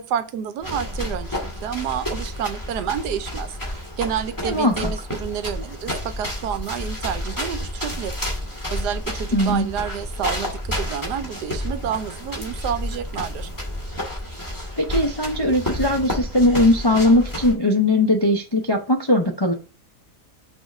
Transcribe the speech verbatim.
farkındalığı arttırır öncelikle ama alışkanlıklar hemen değişmez. Genellikle E, bildiğimiz muhakkak. ürünlere yöneliriz fakat puanlar yeni tercihler oluşturabilir. Özellikle Hı çocuklu hı. aileler ve sağlığına dikkat edenler bu değişime daha hızlı uyum sağlayacaklardır. Peki sence üreticiler bu sisteme uyum sağlamak için ürünlerinde değişiklik yapmak zorunda kalır